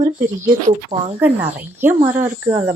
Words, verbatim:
ஒரு பெரிய தோப்பு, அங்க நிறைய மரம் இருக்கு. அந்த